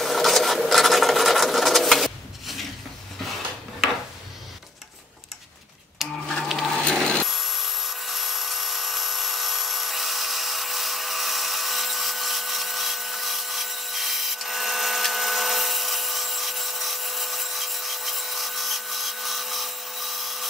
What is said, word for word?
(no speech)